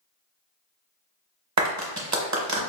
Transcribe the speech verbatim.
(no speech)